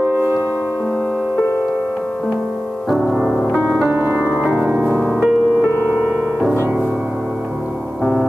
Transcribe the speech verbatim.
(no speech)